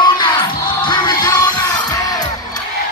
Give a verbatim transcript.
(no speech)